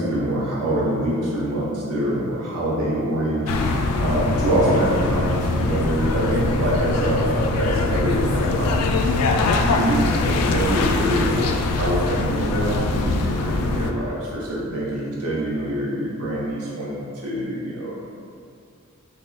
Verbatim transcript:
They're more holiday weeks or months that are more holiday oriented. Um, to also have, you know, everything like that stuff. For certain things, or just, you know, your, your grandniece wanting to, you know,